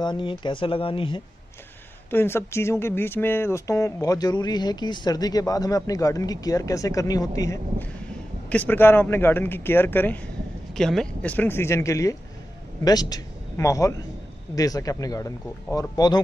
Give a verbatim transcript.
लगानी है, कैसे लगानी है। तो इन सब चीज़ों के बीच में दोस्तों बहुत ज़रूरी है कि सर्दी के बाद हमें अपने गार्डन की केयर कैसे करनी होती है, किस प्रकार हम अपने गार्डन की केयर करें कि हमें स्प्रिंग सीजन के लिए बेस्ट माहौल दे सके अपने गार्डन को और पौधों